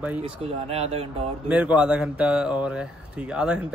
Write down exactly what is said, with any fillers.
भाई इसको जाना है आधा घंटा और, मेरे को आधा घंटा और है। ठीक है, आधा घंटा